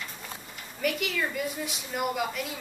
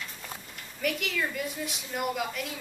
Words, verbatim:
Make it your business to know about any